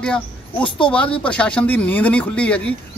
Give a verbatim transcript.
गया। उस तो बाद भी प्रशासन की नींद नहीं खुली हैगी।